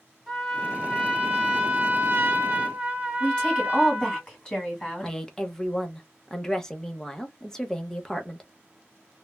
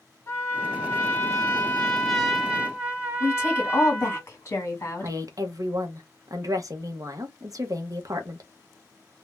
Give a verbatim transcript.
We take it all back, Jerry vowed. I ate every one, undressing meanwhile and surveying the apartment.